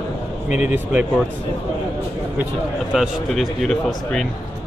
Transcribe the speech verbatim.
mini display ports which attach to this beautiful screen.